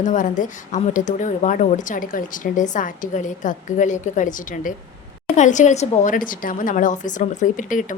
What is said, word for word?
എന്ന് പറയുന്നത് ആ മുറ്റത്തൂടെ ഒരുപാട് ഓടിച്ചാടി കളിച്ചിട്ടുണ്ട്. സാറ്റ് കളി, കക്ക് കളിയൊക്കെ കളിച്ചിട്ടുണ്ട്. കളിച്ച് കളിച്ച് ബോറടിച്ചിട്ടാകുമ്പോൾ നമ്മൾ ഓഫീസ് റൂം ഫ്രീ പീരീഡ് കിട്ടും